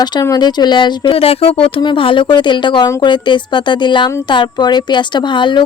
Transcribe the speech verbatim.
দশটার মধ্যে চলে আসবে। তো দেখো প্রথমে ভালো করে তেলটা গরম করে তেজপাতা দিলাম, তারপরে পেঁয়াজটা ভালো